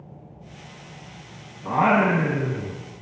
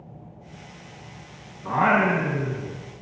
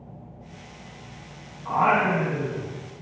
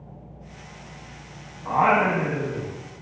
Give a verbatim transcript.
Arr!